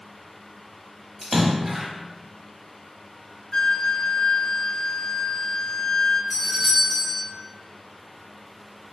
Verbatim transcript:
(no speech)